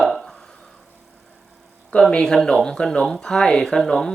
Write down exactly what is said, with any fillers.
ก็มีขนมขนมไผ่ขนม